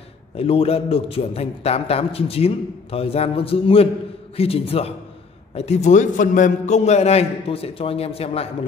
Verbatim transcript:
Lô đã được chuyển thành tám tám chín chín, thời gian vẫn giữ nguyên khi chỉnh sửa. Đấy, thì với phần mềm công nghệ này tôi sẽ cho anh em xem lại một lần.